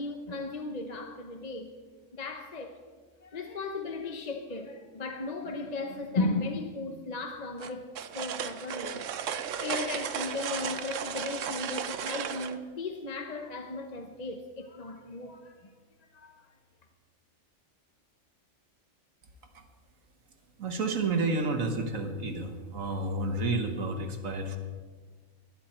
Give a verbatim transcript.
you consumed it after the day. That's it. Responsibility shifted, but nobody tells us that many foods last longer if stored properly. Airtight containers, refrigeration, hygiene, these matter as much as dates, if not more. Uh, social media, you know, doesn't help either. Uh, one reel about expired